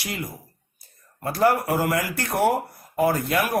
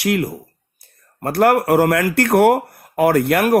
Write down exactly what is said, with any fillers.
शील हो, मतलब रोमांटिक हो और यंग